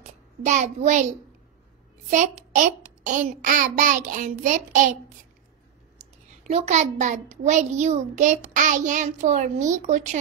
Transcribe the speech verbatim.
Dad will set it in a bag and zip it. Look at Bud. Will you get a yam for me, Coach?